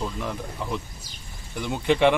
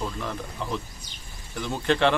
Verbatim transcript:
सोडणार आहोत. त्याचं मुख्य कारण